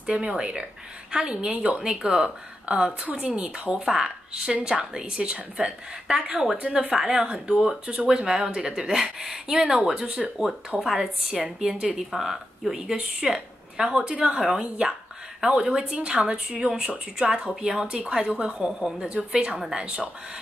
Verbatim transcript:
Stimulator， 它里面有那个呃促进你头发生长的一些成分。大家看我真的发量很多，就是为什么要用这个，对不对？因为呢，我就是我头发的前边这个地方啊有一个旋，然后这地方很容易痒，然后我就会经常的去用手去抓头皮，然后这一块就会红红的，就非常的难受。